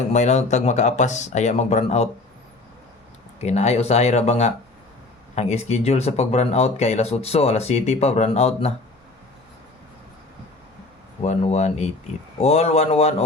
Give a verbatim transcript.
may tag makaapas aya mag burn out. Kay naay usahay ra ba nga ang schedule sa pag burn out kay alas otso, alas siyete pa burn out na. one one eight eight all one one